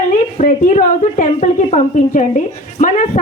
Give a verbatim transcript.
ప్రతిరోజు టెంపుల్ కి పంపించండి. మన